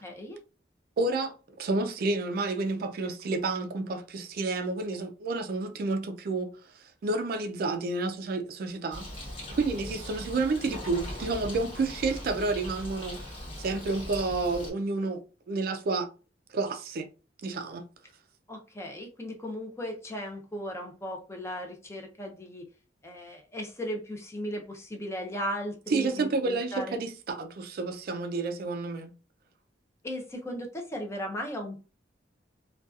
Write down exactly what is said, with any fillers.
Okay. Ora sono stili normali, quindi un po' più lo stile punk, un po' più stile emo, quindi so ora sono tutti molto più normalizzati nella socia società. Quindi ne esistono sicuramente di più. Diciamo abbiamo più scelta, però rimangono sempre un po' ognuno nella sua classe, diciamo. Okay, quindi comunque c'è ancora un po' quella ricerca di, ehm, essere il più simile possibile agli Sì, c'è altri, di sempre quella ricerca di diventare status, possiamo dire, secondo me. e secondo te si arriverà mai a un